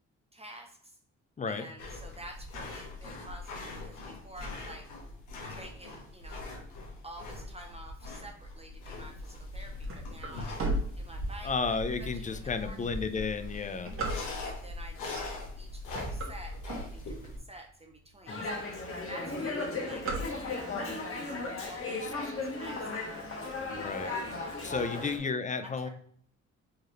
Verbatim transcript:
tasks, Right. and so that's really, really positive because before I was like taking, you know, all this time off separately to do my physical therapy, but now I do my bike Uh, you can stretching just in the kinda blend it morning, in, yeah. and then I do each little set, maybe different sets in between. So that's been really nice. Right. So you do your at home?